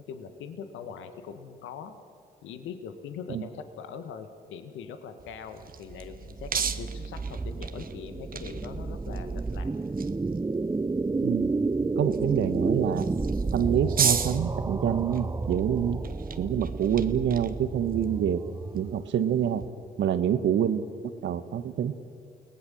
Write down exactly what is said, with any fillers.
Nói chung là kiến thức ở ngoài thì cũng không có, chỉ biết được kiến thức ở trong sách vở thôi, điểm thì rất là cao, thì lại được xét xuất sắc không tin giỏi, thì em thấy cái điều đó nó rất là thích lạ. Có một vấn đề nữa là tâm lý so sánh cạnh tranh giữa những cái bậc phụ huynh với nhau, chứ không riêng về những học sinh với nhau, mà là những phụ huynh bắt đầu có cái tính